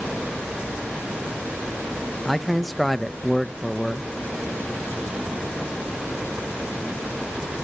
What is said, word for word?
I transcribe it word for word.